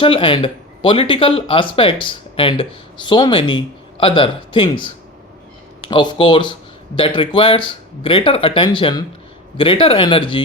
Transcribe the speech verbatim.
and political aspects, and so many other things. Of course, that requires greater attention, greater energy,